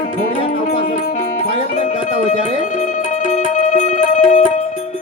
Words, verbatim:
ખોડિયારના ઉપાસક પાયલબેન ગાતા હોય ત્યારે